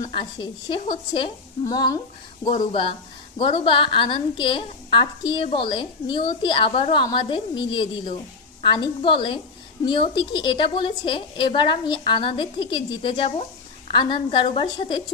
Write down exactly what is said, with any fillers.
আসে, সে হচ্ছে মং গরুবা। গরুবা আনানকে আটকিয়ে বলে, নিয়তি আবারও আমাদের মিলিয়ে দিল। আনিক বলে, নিয়তি কি এটা বলেছে এবার আমি আনাদের থেকে জিতে যাব? আনান গরুবার সাথে